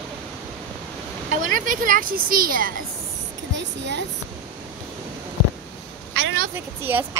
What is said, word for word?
I wonder if they could actually see us. Can they see us? I don't know if they could see us. I